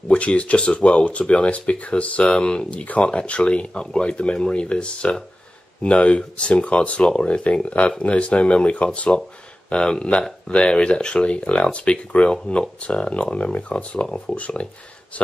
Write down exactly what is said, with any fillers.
which is just as well, to be honest, because um, you can't actually upgrade the memory. There's uh, no SIM card slot or anything. Uh, there's no memory card slot. Um, that there is actually a loudspeaker grill, not uh, not a memory card slot, unfortunately.